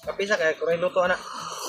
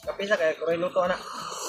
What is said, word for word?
Kapisa kaya kuro luto anak.